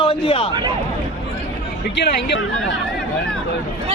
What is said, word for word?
வந்தியா விக்கிறா இங்க